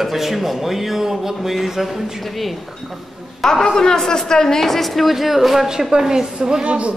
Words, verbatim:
Почему? Мы ее, вот мы и закончили. А как у нас остальные здесь люди вообще поместятся? Вот